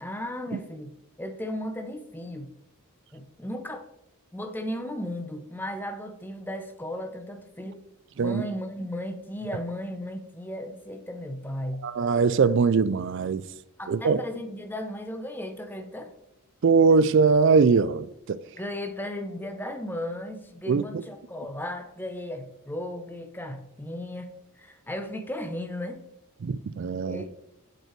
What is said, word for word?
Ah, meu filho, eu tenho um monte de filho. Nunca botei nenhum no mundo, mas adotivo da escola, tem tanto filho. Mãe, Tem. mãe, mãe, tia, mãe, mãe, tia. Eu disse, eita, meu pai. Ah, isso é bom demais. Até Eu- presente de Dia das Mães eu ganhei, tu acredita? Poxa, aí, ó. Ganhei presente de Dia das Mães, ganhei um monte de chocolate, ganhei as flores, ganhei cartinha. Aí eu fiquei rindo, né?